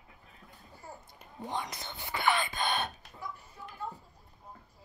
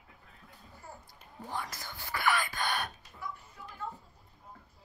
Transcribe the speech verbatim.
One subscriber.